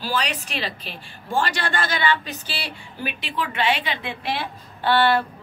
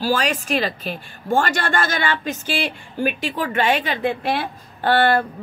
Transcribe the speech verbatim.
Moist ही रखें। बहुत ज़्यादा अगर आप इसके मिट्टी को ड्राई कर देते हैं